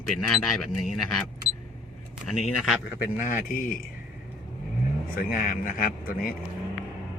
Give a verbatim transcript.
เปลี่ยนหน้าได้แบบนี้นะครับอันนี้นะครับก็เป็นหน้าที่สวยงามนะครับตัวนี้